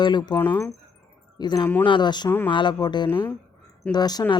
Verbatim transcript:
கோயிலுக்கு போனோம். இது நான் மூணாவது வருஷம் மாலை போட்டேன்னு. இந்த வருஷம்